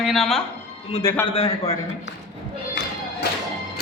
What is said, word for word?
नामा तुम देखा देना है